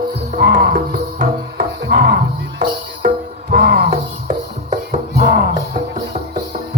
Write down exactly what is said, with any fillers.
(no speech)